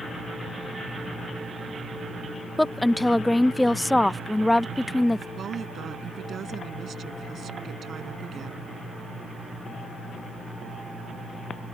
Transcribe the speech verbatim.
Cook until a grain feels soft when rubbed between the... Molly thought if he does any mischief, he'll soon get tied up again.